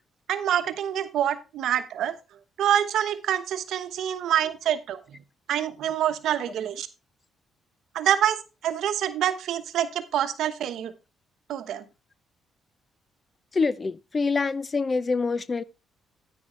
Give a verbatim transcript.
And marketing is what matters. You also need consistency in mindset too and emotional regulation. Otherwise, every setback feels like a personal failure to them. Absolutely. Freelancing is emotional.